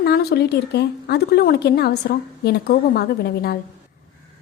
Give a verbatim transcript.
நானும் சொல்லிட்டு இருக்கேன், அதுக்குள்ளே உனக்கு என்ன அவசரம் என கோபமாக வினவினாள்.